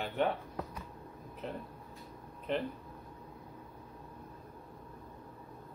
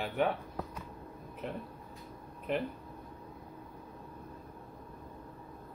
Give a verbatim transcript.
Like that. Okay. Okay.